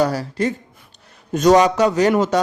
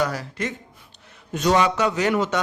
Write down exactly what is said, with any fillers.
है, ठीक। जो आपका वेन होता